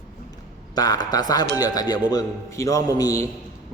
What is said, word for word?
ตาตาซ้ายบนเหลียวตาเดียวบ่เบิ่งพี่น้องบ่มี